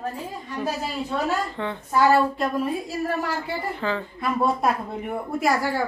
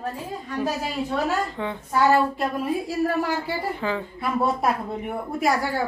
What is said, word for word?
हमदा चाहिँ छ न सारा उक्या बनाउँ इन्द्र मार्केट हम बोत्ता को बोलियो उतिया जगह